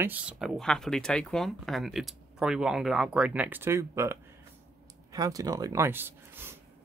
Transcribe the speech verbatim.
nice. I will happily take one, and it's probably what I'm going to upgrade next to, but how did it not look nice?